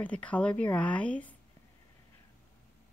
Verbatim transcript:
for the color of your eyes.